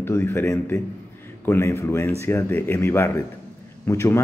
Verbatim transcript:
diferente con la influencia de Amy Barrett, mucho más